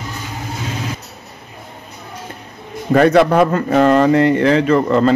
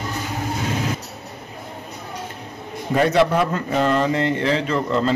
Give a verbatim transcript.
guys अब हम ने ये जो मैंने